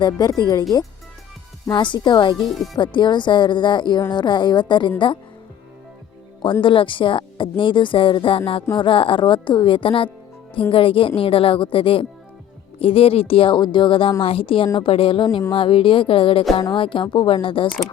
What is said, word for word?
ಅಭ್ಯರ್ಥಿಗಳಿಗೆ ಮಾಸಿಕವಾಗಿ ಇಪ್ಪತ್ತೇಳು ಸಾವಿರದ ಏಳ್ನೂರ ಐವತ್ತರಿಂದ ಒಂದು ಲಕ್ಷ ಹದಿನೈದು ಸಾವಿರದ ನಾಲ್ಕುನೂರ ಅರವತ್ತು ವೇತನ ತಿಂಗಳಿಗೆ ನೀಡಲಾಗುತ್ತದೆ. ಇದೇ ರೀತಿಯ ಉದ್ಯೋಗದ ಮಾಹಿತಿಯನ್ನು ಪಡೆಯಲು ನಿಮ್ಮ ವಿಡಿಯೋ ಕೆಳಗಡೆ ಕಾಣುವ ಕೆಂಪು ಬಣ್ಣದ